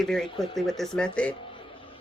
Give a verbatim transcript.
very quickly with this method.